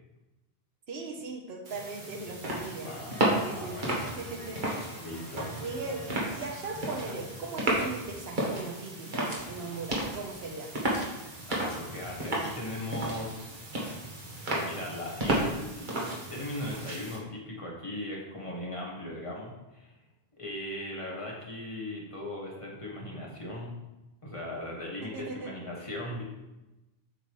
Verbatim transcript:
Sí, sí, totalmente es los familiares. Sí, sí, sí. Listo. Miguel, y allá ponele, ¿cómo es un desayuno típico en Honduras? ¿Cómo sería? Fíjate, aquí tenemos, mira, la, el término de desayuno típico aquí es como bien amplio, digamos. Eh, la verdad aquí todo está en tu imaginación, o sea, de límites de imaginación.